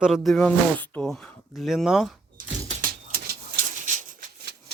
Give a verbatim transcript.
метр дев'яносто длина.